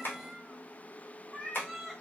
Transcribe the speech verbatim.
(no speech)